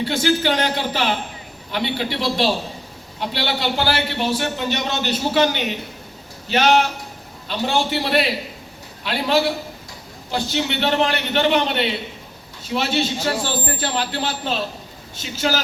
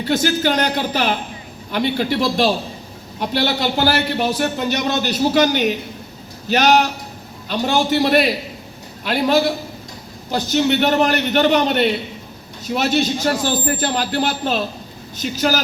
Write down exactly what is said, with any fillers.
विकसित करण्याकरता आम्ही कटिबद्ध आहोत। आपल्याला कल्पना आहे की भाऊसाहेब पंजाबराव देशमुखांनी या अमरावतीमध्ये आणि मग पश्चिम विदर्भ आणि विदर्भामध्ये शिवाजी शिक्षण संस्थेच्या माध्यमातून शिक्षण